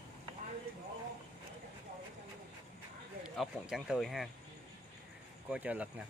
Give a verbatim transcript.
Ốc còn trắng tươi ha. Coi chờ lực nè.